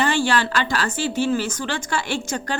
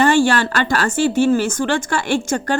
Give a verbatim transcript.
यहाँ यान अठासी दिन में सूरज का एक चक्कर